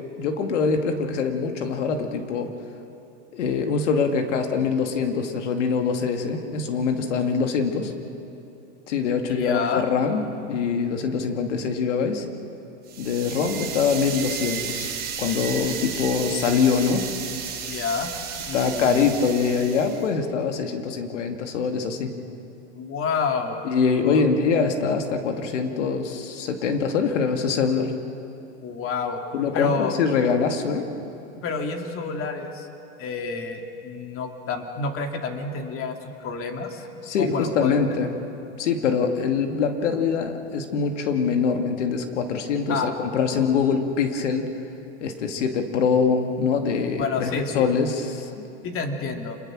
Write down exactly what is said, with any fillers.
Yo compro en AliExpress porque sale mucho más barato, tipo eh, un celular que acá está en mil doscientos, el Redmi Note doce ese, en su momento estaba en mil doscientos, sí, de ocho gigabytes de Ya. RAM y doscientos cincuenta y seis gigabytes de ROM, estaba en mil doscientos cuando tipo salió, ¿no? Ya. Estaba carito y allá pues estaba a seiscientos cincuenta soles así. Wow. Y hoy en día está hasta cuatrocientos setenta soles, creo, ese celular. Wow. Tú lo compras y Pero, regalazo, ¿eh? pero ¿y esos celulares eh, no, tam- no crees que también tendrían estos problemas? O Sí, bueno, pueden tener. justamente. Sí, pero el- la pérdida es mucho menor, ¿me entiendes? Cuatrocientos a Ah, comprarse un Google Pixel este siete Pro, ¿no? De bueno, sí, tres sí. soles. Sí te entiendo.